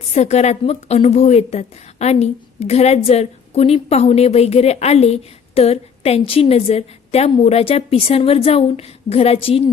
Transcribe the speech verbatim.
सकारात्मक अनुभव येतात आणि घरात जर कुणी पाहुणे वगैरे आले तर त्यांची नजर त्या मोराच्या पिसांवर जाऊन घराची